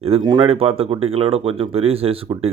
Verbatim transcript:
இதுக்கு முன்னாடி பார்த்த குட்டிகளை விட கொஞ்சம் பெரிய சைஸ் குட்டி